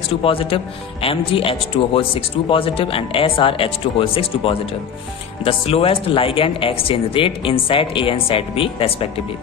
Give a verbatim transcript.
two positive, M G H two O six two positive, and S R H two O six two positive. The slowest ligand exchange rate in set A and set B respectively.